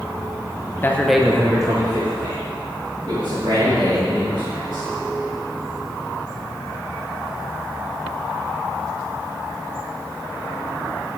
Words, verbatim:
Saturday, November twenty-fifth. It was a rainy day and it was nasty.